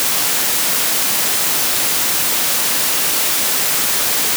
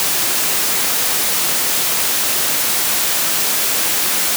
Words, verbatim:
(no speech)